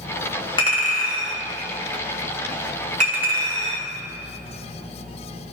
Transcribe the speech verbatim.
(no speech)